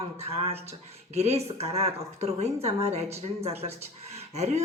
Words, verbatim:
таалж гэрээс гараад огторгын замаар ажран заларч ариун